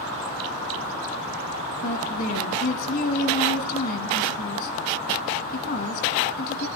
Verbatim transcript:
But there, it's nearly one hour time, I suppose, because, and to get